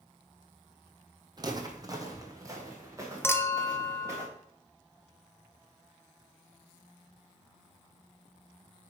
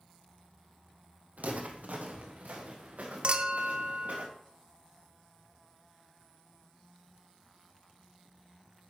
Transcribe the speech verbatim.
(no speech)